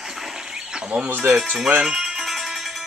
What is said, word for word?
I'm almost there to win.